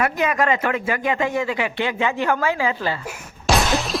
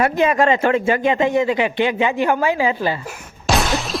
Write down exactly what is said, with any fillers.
જગ્યા કરે થોડીક જગ્યા થઈ જાય તો કેક જાજી હમાય ને એટલે